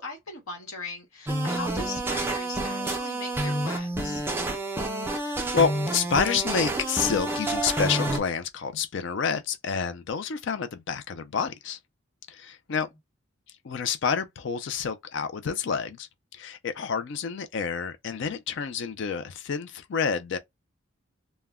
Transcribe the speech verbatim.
I've been wondering, how do spiders actually make their webs? Well, spiders make silk using special glands called spinnerets, and those are found at the back of their bodies. Now, when a spider pulls the silk out with its legs, it hardens in the air, and then it turns into a thin thread that